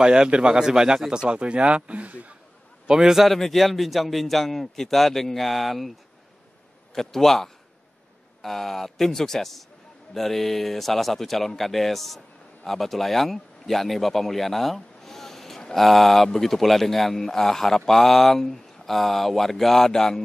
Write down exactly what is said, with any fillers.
Pak Yayan, terima kasih banyak atas waktunya. Pemirsa, demikian bincang-bincang kita dengan Ketua uh, Tim Sukses dari salah satu calon Kades uh, Batu Layang, yakni Bapak Mulyana. Uh, begitu pula dengan uh, harapan uh, warga dan